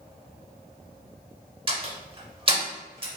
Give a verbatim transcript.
(no speech)